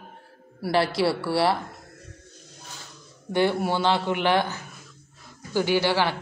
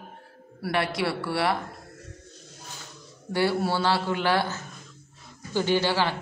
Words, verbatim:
ഉണ്ടാക്കി വെക്കുക. ഇത് മൂന്നാൾക്കുള്ള പിടിയുടെ കണക്ക്